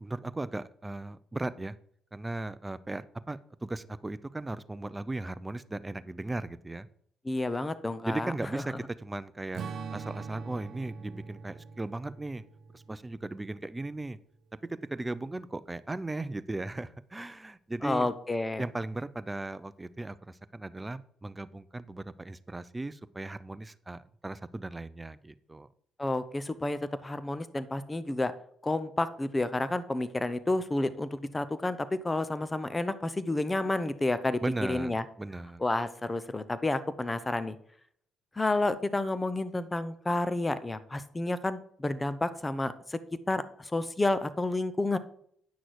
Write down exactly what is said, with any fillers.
Menurut aku agak, eee, berat ya, karena, eee, PR apa, tugas aku itu kan harus membuat lagu yang harmonis dan enak didengar gitu ya. Iya banget dong, Jadi kan Kak. nggak bisa kita cuman kayak asal-asalan, "Oh ini dibikin kayak skill banget nih, terus bass-nya juga dibikin kayak gini nih." Tapi ketika digabungkan kok kayak aneh gitu ya. Jadi Oke. yang paling berat pada waktu itu yang aku rasakan adalah menggabungkan beberapa inspirasi supaya harmonis, eee, antara satu dan lainnya gitu. Oke, supaya tetap harmonis dan pastinya juga kompak gitu ya, karena kan pemikiran itu sulit untuk disatukan, tapi kalau sama-sama enak pasti juga nyaman gitu ya, Kak, dipikirin Bener ya. bener. Wah, seru seru, tapi aku penasaran nih, kalau kita ngomongin tentang karya ya, pastinya kan berdampak sama sekitar sosial atau lingkungan.